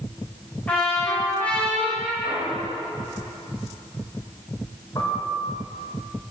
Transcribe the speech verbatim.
(no speech)